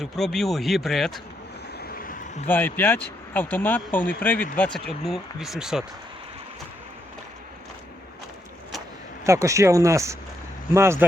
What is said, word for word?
Пробігу гібрид два і п'ять, автомат, повний привід, двадцять один вісімсот. Також є у нас Mazda